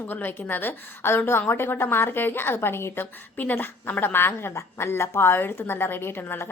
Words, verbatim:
കുക്കറിൽ വെക്കുന്നത്. അതുകൊണ്ട് അങ്ങോട്ടും ഇങ്ങോട്ടും മാറി കഴിഞ്ഞാൽ അത് പണി കിട്ടും. പിന്നെ നമ്മുടെ മാങ്ങ കണ്ട നല്ല പഴുത്ത് നല്ല റെഡി ആയിട്ടുണ്ട്. നല്ല